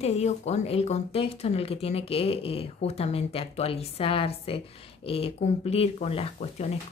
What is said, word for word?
te digo, con el contexto en el que tiene que eh, justamente actualizarse, eh, cumplir con las cuestiones